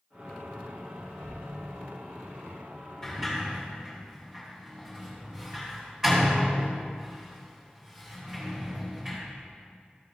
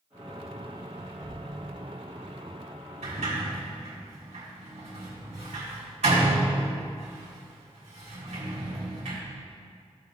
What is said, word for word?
(no speech)